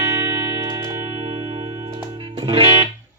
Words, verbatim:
(no speech)